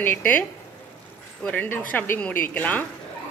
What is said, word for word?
பண்ணிட்டு ஒரு ரெண்டு நிமிஷம் அப்படியே மூடி வைக்கலாம்.